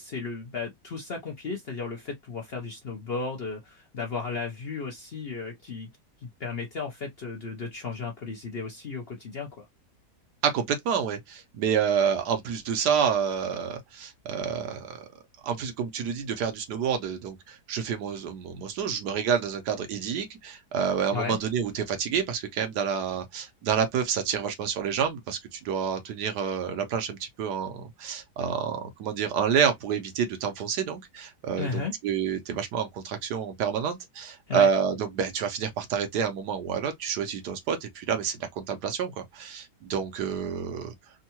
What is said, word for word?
c'est le bah, tout ça compilé, c'est-à-dire le fait de pouvoir faire du snowboard, heu, d'avoir la vue aussi, heu, qui qui te permettait en fait, heu, de de te changer un peu les idées aussi au quotidien, quoi. Ah complètement, ouais. Mais, heu, en plus de ça, heu heu, en plus, comme tu le dis, de faire du snowboard, heu, donc je fais mon mon mon snow, je me régale dans un cadre idyllique. Heu, à un moment Ouais, donné où tu es fatigué parce que quand même dans la dans la peuf, ça tire vachement sur les jambes parce que tu dois tenir, heu, la planche un petit peu en en comment dire? En l'air pour éviter de t'enfoncer donc. Heu, donc mmh, tu es tu es vachement en contraction permanente. ouais, Heu, donc beh, tu vas finir par t'arrêter à un moment ou à l'autre, tu choisis ton spot et puis là, beh, c'est de la contemplation, quoi. Donc heu